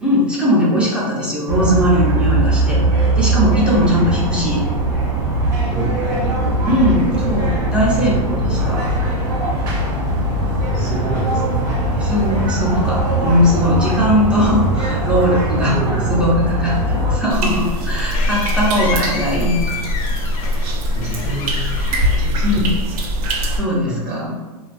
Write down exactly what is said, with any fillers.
うん、しかもね、美味しかったですよ。ローズマリーの匂いがして。で、しかも糸もちゃんと引くし。うん、そう、大成功でした。すごいです。すごい、すごかった。うん、すごい。時間と労力がすごくかかった。そう。買った方が早い。うん、そうですか。